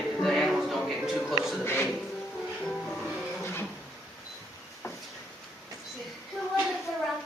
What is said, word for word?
the animals don't get too close to the baby.